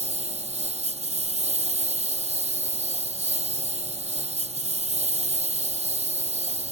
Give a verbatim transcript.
(no speech)